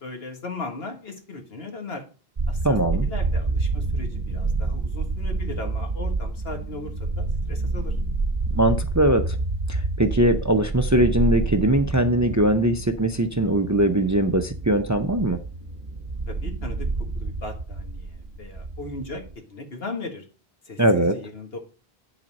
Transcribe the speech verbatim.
Böyle zamanla eski rutine döner. Hassas Tamam. kedilerde alışma süreci biraz daha uzun sürebilir ama ortam sakin olursa da stres azalır. Mantıklı, evet. Peki alışma sürecinde kedimin kendini güvende hissetmesi için uygulayabileceğim basit bir yöntem var mı? Tabii tanıdık kokulu bir battaniye veya oyuncak kedine güven verir. Sessizce Evet. yanında